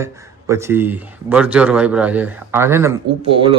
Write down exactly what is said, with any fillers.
પછી બર્જર વાપરા છે. આ છે ને ઉપો ઓલો